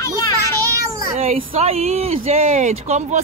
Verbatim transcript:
Mussarela! É isso aí, gente. Como você